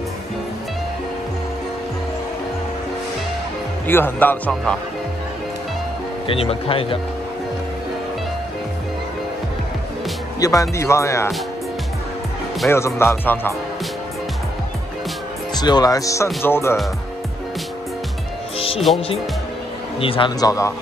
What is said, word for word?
一个很大的商场，给你们看一下。一般地方呀，没有这么大的商场，只有来嵊州的市中心，你才能找到。